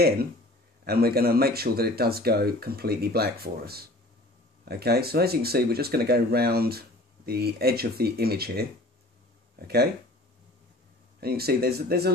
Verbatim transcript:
again, and we're going to make sure that it does go completely black for us. Okay, so as you can see, we're just going to go round the edge of the image here. Okay, and you can see there's there's a